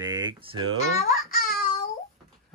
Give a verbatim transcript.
Big two.